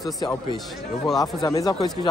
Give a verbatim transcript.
social, peixe. Eu vou lá fazer a mesma coisa que eu já